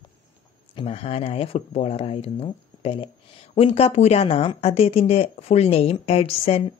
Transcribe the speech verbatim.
മഹാനായ ഫുട്ബോളറായിരുന്നു പെലെ. ഉൻകാ പൂരാ നാം, അദ്ദേഹത്തിൻ്റെ ഫുൾ നെയിം എഡ്സൺ